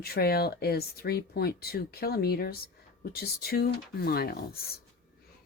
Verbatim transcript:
trail is three point two kilometers, which is two miles.